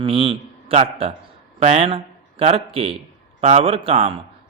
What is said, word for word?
ਮੀਂਹ ਘੱਟ, ਪੈਣ ਕਰਕੇ ਪਾਵਰ ਕਾਮ,